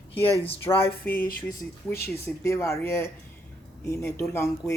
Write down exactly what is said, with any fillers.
Here is dry fish, which is, which is a bevarrier in Edo language.